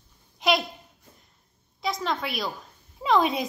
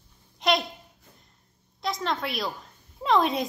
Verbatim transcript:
Hey, that's not for you. No, it isn't.